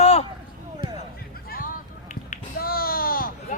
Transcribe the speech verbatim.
어!